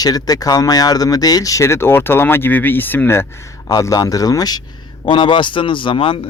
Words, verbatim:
Şeritte kalma yardımı değil, şerit ortalama gibi bir isimle adlandırılmış. Ona bastığınız zaman